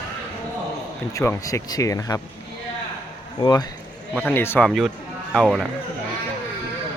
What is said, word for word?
เป็นช่วงเช็คชื่อนะครับโอ้ยมาท่านนี่ซ้อมอยู่เอาละ